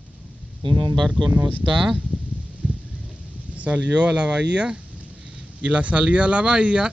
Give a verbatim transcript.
Un barco no está. Salió a la bahía. Y la salida a la bahía